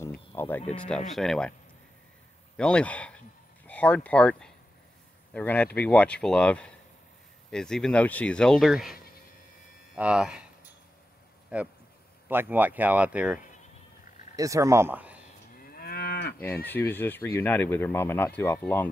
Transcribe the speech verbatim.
and all that good stuff. So anyway, the only hard part that we're going to have to be watchful of is, even though she's older, uh, a black and white cow out there is her mama. And she was just reunited with her mama not too awful long